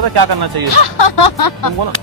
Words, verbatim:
क्या करना चाहिए तुमको ना